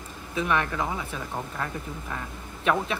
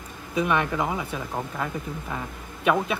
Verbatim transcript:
Tương lai cái đó là sẽ là con cái của chúng ta, cháu chắc